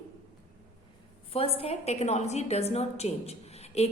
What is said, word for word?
First है technology does not change. एक